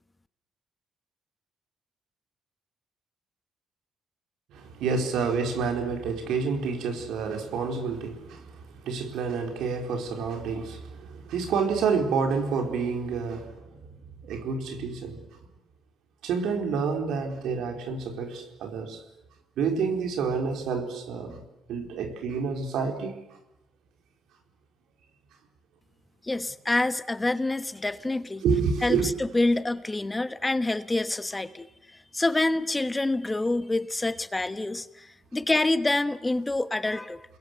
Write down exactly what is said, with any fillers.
Yes, uh, waste management education teaches uh, responsibility, discipline, and care for surroundings. These qualities are important for being uh, a good citizen. Children learn that their actions affect others. Do you think this awareness helps uh, build a cleaner society? Yes, as awareness definitely helps to build a cleaner and healthier society. So, when children grow with such values, they carry them into adulthood.